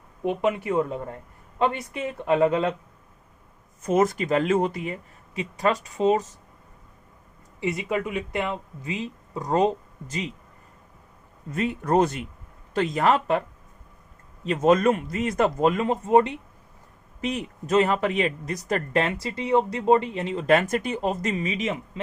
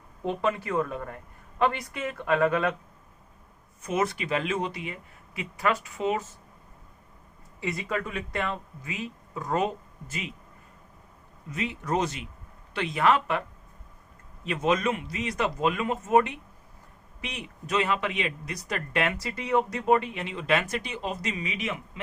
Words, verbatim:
Open की ओर लग रहा है। अब इसके एक अलग अलग फोर्स की वैल्यू होती है कि thrust force is equal to लिखते हैं वी रो जी, वी रो जी। तो यहाँ पर ये volume, V is the volume of body, P जो यहाँ पर ये this the density of the body, यानी डेंसिटी ऑफ द मीडियम।